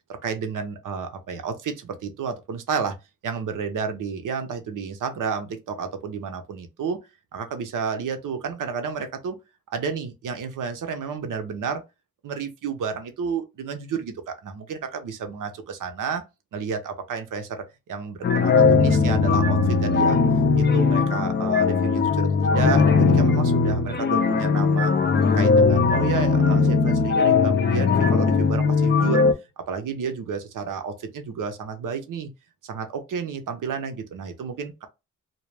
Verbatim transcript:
terkait dengan, eee, apa ya, outfit seperti itu ataupun style lah yang beredar di ya entah itu di Instagram, TikTok, ataupun di mana pun itu. Nah, Kakak bisa lihat tuh, kan kadang-kadang mereka tuh ada nih yang influencer yang memang benar-benar nge-review barang itu dengan jujur gitu, Kak. Nah, mungkin Kakak bisa mengacu ke sana, ngelihat apakah influencer yang berkenaan atau niche-nya adalah outfit-nya dia, itu mereka, eee, reviewnya jujur atau tidak. Dan ketika memang sudah mereka udah punya nama terkait dengan, "Oh ya, eee, si influencer ini dari Bang dia review kalau review barang pasti jujur." Apalagi dia juga secara outfit-nya juga sangat baik nih, sangat oke nih tampilannya gitu. Nah, itu mungkin Kak